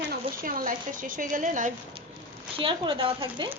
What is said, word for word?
অবশ্যই আমার লাইভটা শেষ হয়ে গেলে লাইভ শেয়ার করে দেওয়া থাকবে।